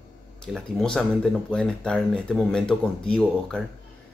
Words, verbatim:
que lastimosamente no pueden estar en este momento contigo, Oscar.